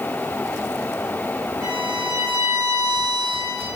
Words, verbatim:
(no speech)